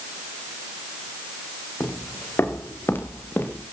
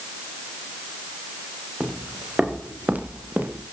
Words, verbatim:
(no speech)